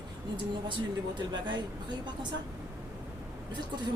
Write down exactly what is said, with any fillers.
Ni di mwen pa sonye de botel bagay, bagay yo pa kon sa. Le fet kote